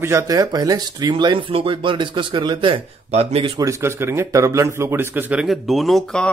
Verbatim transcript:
भी जाते हैं, पहले स्ट्रीमलाइन फ्लो को एक बार डिस्कस कर लेते हैं, बाद में किसको डिस्कस करेंगे, टर्बुलेंट फ्लो को डिस्कस करेंगे। दोनों का